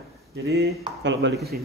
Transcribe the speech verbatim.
Jadi kalau balik ke sini